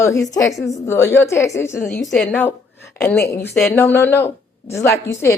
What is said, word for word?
his taxes or your taxes, and you said no, and then you said no, no, no, just like you said